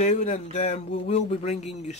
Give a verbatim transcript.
soon, and um, we will be bringing you